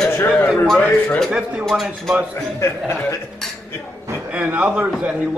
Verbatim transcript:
fifty-one inch muskie, and others that he